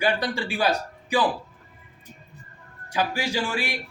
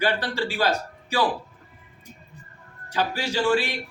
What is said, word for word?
गणतंत्र दिवस क्यों? छब्बीस जनवरी